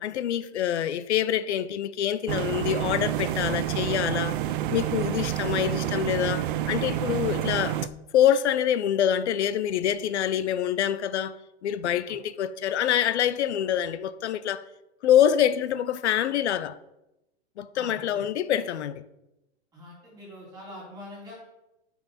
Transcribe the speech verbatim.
అంటే మీ ఫ్ ఆహ్, ఈ ఫేవరెట్ ఏంటి? మీకేం తినాలనుంది? ఆర్డర్ పెట్టాలా? చెయ్యాలా? మీకు ఇది ఇష్టమా? ఇది ఇష్టం లేదా? అంటే ఇప్పుడు ఇట్లా ఫోర్స్ అనేదేమి ఉండదు. అంటే లేదు మీరు ఇదే తినాలి. మేము వండాం కదా! మీరు బయటింటికొచ్చారు అని అట్లా అయితే ఏమి ఉండదండి. మొత్తం ఇట్లా క్లోజ్‌గా ఎట్లుంటాం ఒక ఫ్యామిలీ లాగా. మొత్తం ఆ! అట్లా వండి పెడతామండి. ఆహా! అంటే మీరు చాలా అభిమానంగా